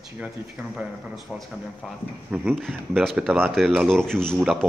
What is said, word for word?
ci gratificano per, per lo sforzo che abbiamo fatto. Mm-hmm. Ve l'aspettavate la loro chiusura poi?